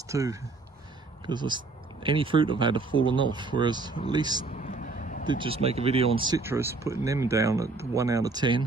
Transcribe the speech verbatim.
too, because any fruit I've had have fallen off, whereas at least I did just make a video on citrus, putting them down at one out of ten.